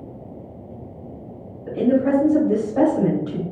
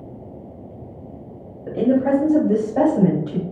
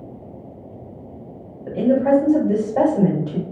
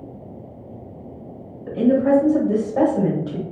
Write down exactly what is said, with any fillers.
In the presence of this specimen, to